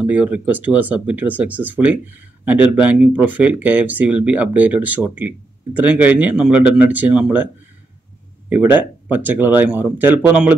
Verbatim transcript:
and your request was submitted successfully and your banking profile K F C will be updated shortly. ഇത്രയും കഴിഞ്ഞ് നമ്മൾ done അടിച്ച് നമ്മളെ ഇവിടെ പച്ച കളറായി മാറും. ചിലപ്പോൾ നമ്മൾ